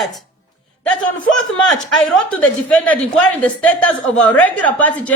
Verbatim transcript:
that on fourth March, I wrote to the defendant inquiring the status of our regular party